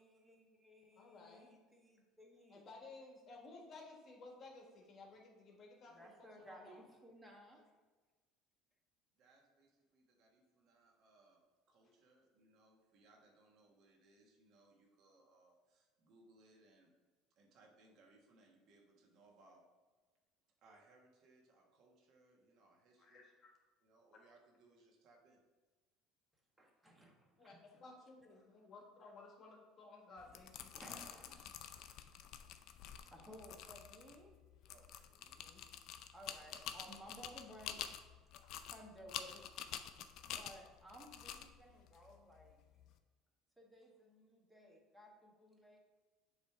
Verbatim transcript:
All right. And by then, and who's legacy? What's legacy? Can y'all break it? Can you break it down? That's the Garifuna. That's basically the Garifuna uh, culture. You know, for y'all that don't know what it is, you know, you go uh, Google it and and type in Garifuna, and you'll be able to know about our heritage, our culture, you know, our history. You know, all you have to do is just tap in. Yeah, that's not true. What, what is one of the songs that makes you a whole thing? Alright, um, my brother brain under it, but I'm just saying, bro, like, today's a new day. Got the bootleg,